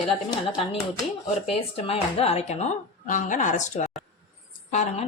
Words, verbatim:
எல்லாத்தையுமே நல்லா தண்ணி ஊற்றி ஒரு பேஸ்ட்டு மாதிரி வந்து அரைக்கணும். வாங்க நான் அரைச்சிட்டு வரேன் பாருங்கள்.